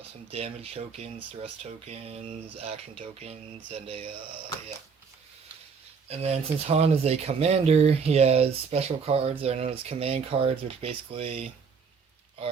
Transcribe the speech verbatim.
some damage tokens, thrust tokens, action tokens, and a, uh, yeah. And then since Han is a commander, he has special cards that are known as command cards, which basically